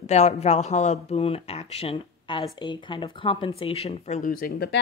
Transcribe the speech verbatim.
Valhalla boon action as a kind of compensation for losing the battle.